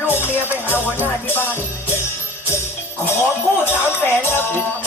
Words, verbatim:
ลูกเมียไปหาหัวหน้าที่บ้านขอกู้สามแสนครับ